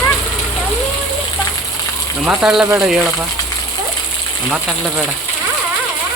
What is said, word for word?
ಮಾತಾಡಲೇಬೇಡ ಹೇಳಪ್ಪ, ಮಾತಾಡಲೇಬೇಡ.